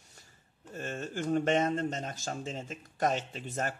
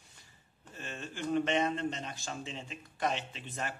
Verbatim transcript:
Ürünü beğendim ben, akşam denedik. Gayet de güzel